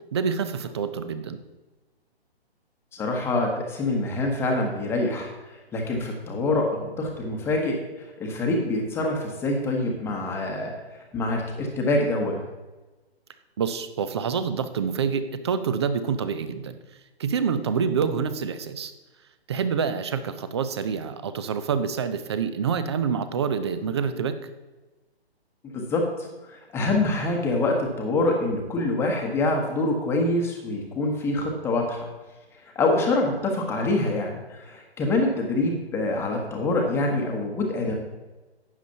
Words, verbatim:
ده بيخفف التوتر جدا. صراحة تقسيم المهام فعلا بيريح، لكن في الطوارئ أو الضغط المفاجئ الفريق بيتصرف ازاي طيب مع مع الارتباك دوت؟ بص، هو في لحظات الضغط المفاجئ التوتر ده بيكون طبيعي جدا. كتير من التمريض بيواجهوا نفس الإحساس. تحب بقى أشاركك خطوات سريعة أو تصرفات بتساعد الفريق إن هو يتعامل مع الطوارئ ديت من غير ارتباك؟ بالظبط. أهم حاجة وقت الطوارئ إن كل واحد يعرف دوره كويس ويكون في خطة واضحة أو إشارة متفق عليها يعني. كمان التدريب آه، على الطوارئ يعني أو وجود أداة